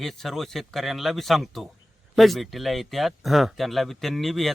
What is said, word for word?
हे सर्व शेतकऱ्यांना बी सांगतो. भेटीला येतात त्यांना बी त्यांनी बी